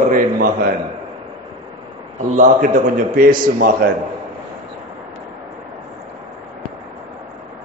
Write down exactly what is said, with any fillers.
மகன், அல்லாஹ் கிட்ட கொஞ்சம் பேசு மகன்.